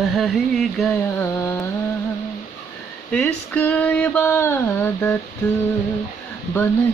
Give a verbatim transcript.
ही गया इश्क इबादत बन